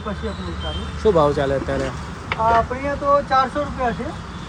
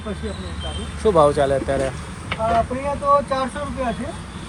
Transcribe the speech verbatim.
પછી આપણે ઉતારીએ. શું ભાવ ચાલે અત્યારે? આપણે અહીંયા તો ચારસો રૂપિયા છે.